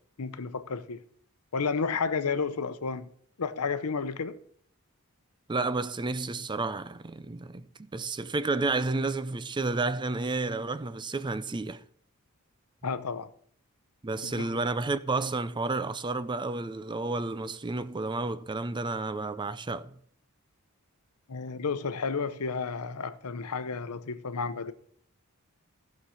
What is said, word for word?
ممكن نفكر فيها، ولا نروح حاجة زي الأقصر وأسوان؟ رحت حاجة فيهم قبل كده؟ لا بس نفسي الصراحة يعني، بس الفكرة دي عايزين لازم في الشتاء ده، عشان ايه لو رحنا في الصيف هنسيح. اه طبعا. بس ال... انا بحب اصلا حوار الاثار بقى، واللي هو المصريين القدماء والكلام ده انا ب- بعشقه. آه، الأقصر حلوة، فيها أكتر من حاجة لطيفة، معبد